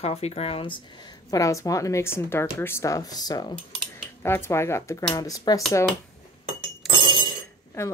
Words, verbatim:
coffee grounds, but I was wanting to make some darker stuff, so that's why I got the ground espresso.